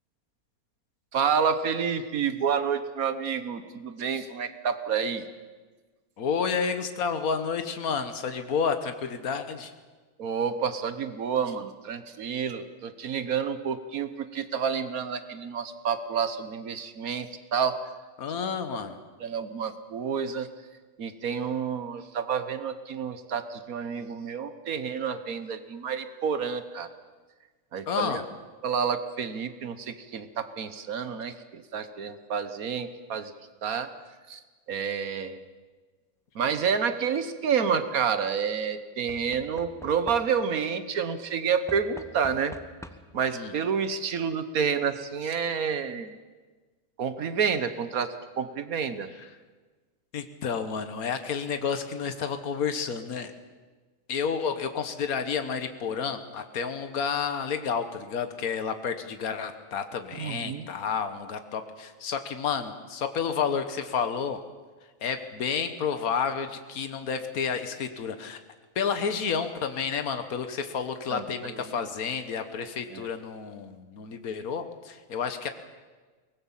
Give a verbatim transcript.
Fala, Felipe. Boa noite, meu amigo. Tudo bem? Como é que tá por aí? Oi, aí, Gustavo, boa noite, mano. Só de boa, tranquilidade? Opa, só de boa, mano. Tranquilo. Tô te ligando um pouquinho porque tava lembrando daquele nosso papo lá sobre investimento e tal. Ah, mano. Comprando alguma coisa. E tem um. Eu tava vendo aqui no status de um amigo meu um terreno à venda ali em Mariporã, cara. Aí falei, ah, Ah, vou falar lá com o Felipe, não sei o que que ele tá pensando, né? O que que ele tá querendo fazer, em que fase que tá. É, Mas é naquele esquema, cara. É terreno, provavelmente, eu não cheguei a perguntar, né? Mas hum. pelo estilo do terreno, assim, é compra e venda, contrato de compra e venda. Então, mano, é aquele negócio que nós estava conversando, né? Eu, eu consideraria Mariporã até um lugar legal, tá ligado? Que é lá perto de Garatá também, Uhum. tá? Um lugar top. Só que, mano, só pelo valor que você falou, é bem provável de que não deve ter a escritura. Pela região também, né, mano? Pelo que você falou que lá tem muita fazenda e a prefeitura não, não liberou, eu acho que